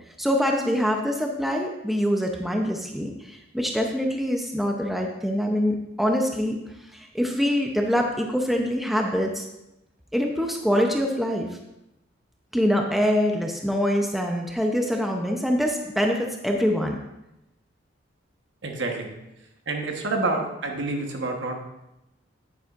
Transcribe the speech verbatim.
So far as we have the supply, we use it mindlessly, which definitely is not the right thing. I mean, honestly, if we develop eco friendly habits, it improves quality of life, cleaner air, less noise, and healthier surroundings, and this benefits everyone. Exactly. And it's not about, I believe it's about not